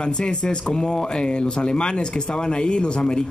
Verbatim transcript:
franceses como eh, los alemanes que estaban ahí, los americanos.